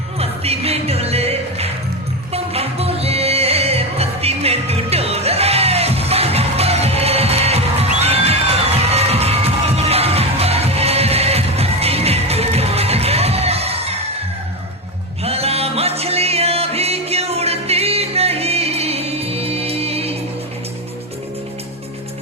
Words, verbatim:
मस्ती में डोले बम बम बोले मस्ती में तू डोले बम बम बोले मस्ती में तू डोले भला मछलियां भी क्यों उड़ती नहीं